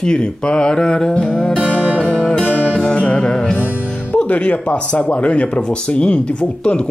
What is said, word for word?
Tire. Poderia passar Guaranha para você indo e voltando com